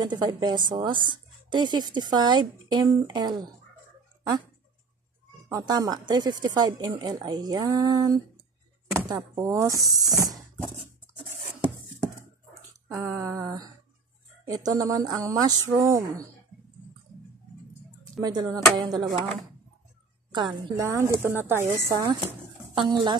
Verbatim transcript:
twenty-five pesos. three fifty-five milliliters. Ah? O, oh, tama. three fifty-five milliliters. Ayan. Tapos, ah, uh, ito naman ang mushroom. May dalo na tayong dalawang can lang. Dito na tayo sa panglas.